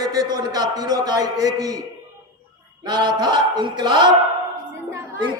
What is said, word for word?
थे तो उनका तीनों का एक ही नारा था, इंकलाब।